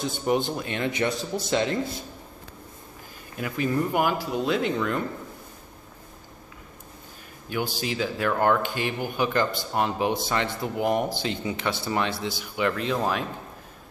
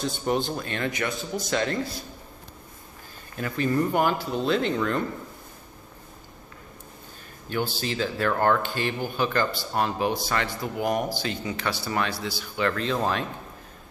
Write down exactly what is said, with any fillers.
disposal and adjustable settings. And if we move on to the living room, you'll see that there are cable hookups on both sides of the wall, so you can customize this however you like.